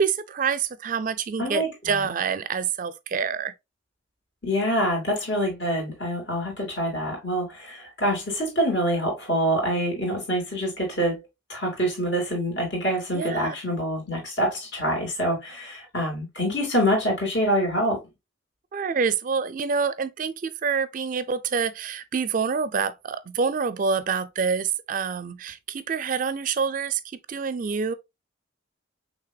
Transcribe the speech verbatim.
be surprised with how much you can I get like that. done as self-care. Yeah, that's really good. I'll I'll have to try that. Well, gosh, this has been really helpful. I you know, it's nice to just get to talk through some of this, and I think I have some good Yeah. actionable next steps to try. So, um, thank you so much. I appreciate all your help. Course. Well, you know, and thank you for being able to be vulnerable about uh, vulnerable about this. Um, keep your head on your shoulders, keep doing you.